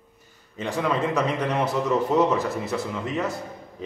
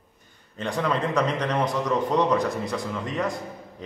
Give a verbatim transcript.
En la zona de Maitén también tenemos otro fuego, pero ya se inició hace unos días.